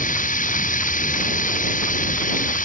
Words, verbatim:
(no speech)